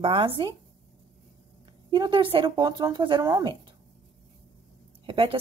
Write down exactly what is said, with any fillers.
base. E no terceiro ponto, vamos fazer um aumento. Repete